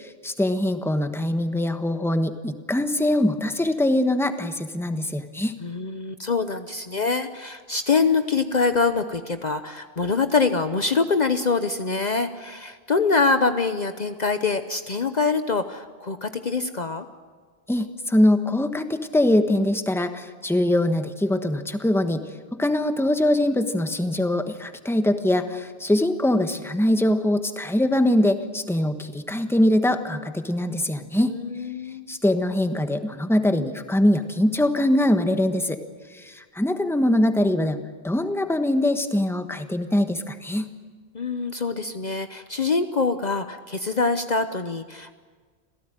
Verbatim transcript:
視点変更のタイミングや方法に一貫性を持たせるというのが大切なんですよね。うーん、そうなんですね。視点の切り替えがうまくいけば物語が面白くなりそうですね。どんな場面や展開で視点を変えると効果的ですか？ええ、その効果的という点でしたら、重要な出来事の直後に他の登場人物の心情を描きたい時や、主人公が知らない情報を伝える場面で視点を切り替えてみると効果的なんですようーね。ん。視点の変化で物語に深みや緊張感が生まれるんです。あなたの物語はどんな場面で視点を変えてみたいですかね？うん、そうですね。主人公が決断した後に